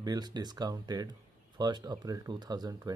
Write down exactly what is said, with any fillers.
Bills discounted first April two thousand twenty.